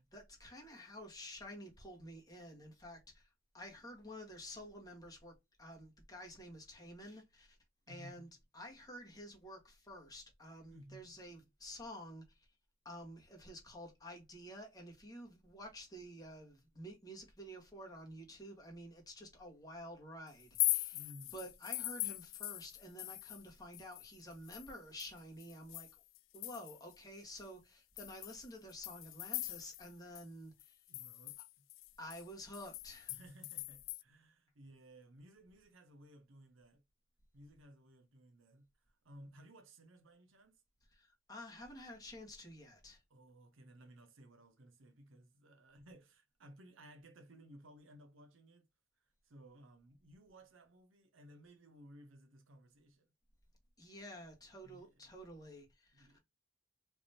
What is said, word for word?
That's kind of how SHINee pulled me in. In fact, I heard one of their solo members work, um, the guy's name is Taman, and I heard his work first. Um, mm-hmm. There's a song um, of his called Idea, and if you watch the uh, music video for it on YouTube, I mean, it's just a wild ride. Mm. But I heard him first, and then I come to find out he's a member of SHINee. I'm like, whoa, okay. So then I listened to their song Atlantis, and then I was hooked. Yeah, music music has a way of doing that. Music has a way of doing that. Um, have you watched Sinners by any chance? I uh, haven't had a chance to yet. Oh, okay, then let me not say what I was gonna say because uh, I'm pretty. I get the feeling you probably end up watching it. So um, you watch that movie, and then maybe we'll revisit this conversation. Yeah, total, yeah. totally. Yeah.